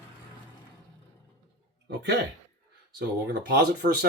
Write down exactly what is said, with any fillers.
Okay, so we're going to pause it for a second.